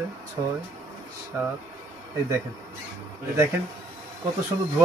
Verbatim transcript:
ছয় সাত এই দেখেন এই দেখেন কত সুন্দর ধোয়া